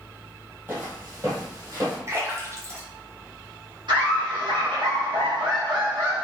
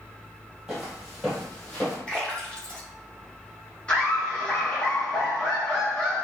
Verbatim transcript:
(no speech)